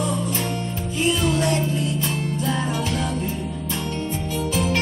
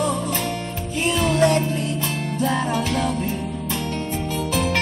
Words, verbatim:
You let me that I love you.